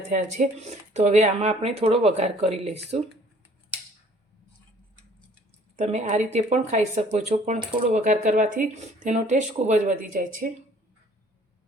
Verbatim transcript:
થયા છે તો હવે આમાં આપણે થોડો વઘાર કરી લઈશું। તમે આ રીતે પણ ખાઈ શકો છો, પણ થોડો વઘાર કરવાથી તેનો ટેસ્ટ ખૂબ જ વધી જાય છે।